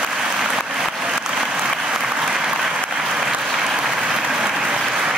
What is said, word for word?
(no speech)